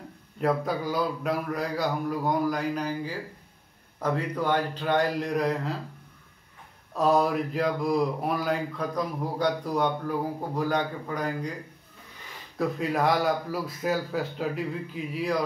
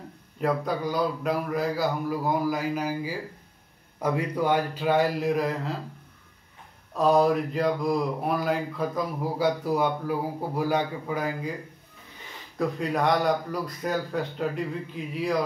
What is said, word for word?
जब तक लॉकडाउन रहेगा हम लोग ऑनलाइन आएंगे। अभी तो आज ट्रायल ले रहे हैं और जब ऑनलाइन ख़त्म होगा तो आप लोगों को बुला के पढ़ाएंगे। तो फिलहाल आप लोग सेल्फ स्टडी भी कीजिए और